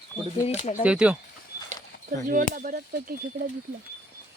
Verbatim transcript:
तेव तेव तर जीवनला बऱ्याचपैकी खेकडा दिसला.